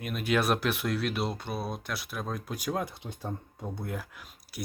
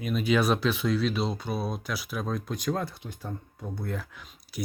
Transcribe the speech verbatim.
Іноді я записую відео про те, що треба відпочивати, хтось там пробує якісь